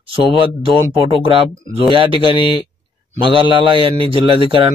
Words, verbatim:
सोबत दोन फोटोग्राफ. या ठिकाणी मगरलाला यांनी जिल्हाधिकाऱ्यांना